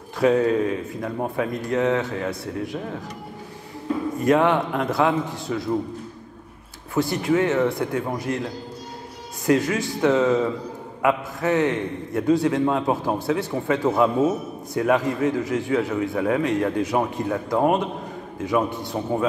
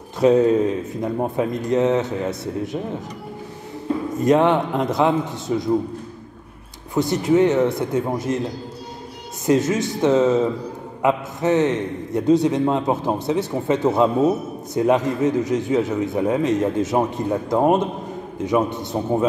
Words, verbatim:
très finalement familière et assez légère, il y a un drame qui se joue. Il faut situer euh, cet évangile. C'est juste euh, après, il y a deux événements importants. Vous savez ce qu'on fête au rameau, c'est l'arrivée de Jésus à Jérusalem, et il y a des gens qui l'attendent, des gens qui sont convaincus